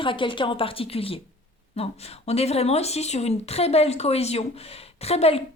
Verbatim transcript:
à quelqu'un en particulier. Non, on est vraiment ici sur une très belle cohésion, très belle